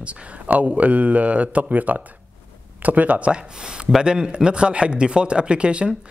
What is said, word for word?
او التطبيقات تطبيقات صح. بعدين ندخل حق ديفولت ابلكيشن،